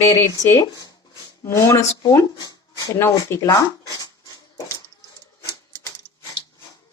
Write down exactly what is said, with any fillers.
ஆறிடுச்சு. மூணு ஸ்பூன் எண்ணெய் ஊற்றிக்கலாம்.